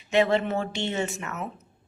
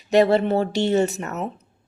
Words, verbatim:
There were more deals now.